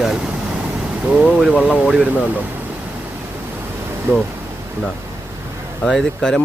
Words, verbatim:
ഓ ഒരു വള്ളം ഓടി വരുന്നത് കണ്ടോ? ഇതോ ഉണ്ടാ, അതായത് കരം